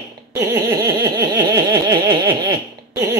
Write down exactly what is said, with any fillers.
Hehehehe